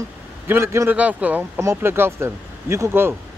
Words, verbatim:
Give me, give me the golf club. I'm, I'm gonna play golf then. You could go.